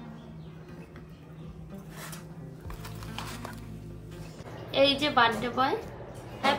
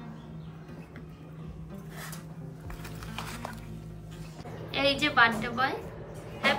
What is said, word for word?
এই যে birthday boy.